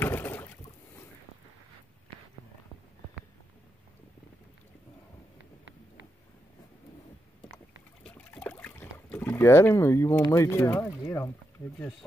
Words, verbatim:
You got him, or you want me to? Yeah, I get him. It just